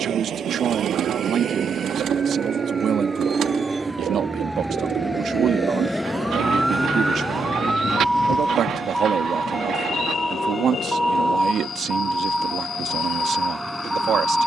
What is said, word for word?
chose to try and look how Lincoln itself as well, and you've not been boxed up in the bush all your life, huge. I got back to the hollow right enough, and for once in a way it seemed as if the luck was on our side. The forest.